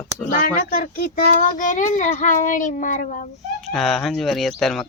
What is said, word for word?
નકર કીધા વગર ને હાવણી મારવા. હા હંજવારી અત્યારમાં